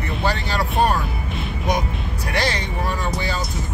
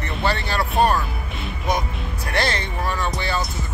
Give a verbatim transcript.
A wedding at a farm. Well, today we're on our way out to the